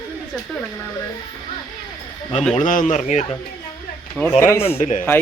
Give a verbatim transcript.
മോളിൽ നിന്ന് ഇറങ്ങി പറ്റാം.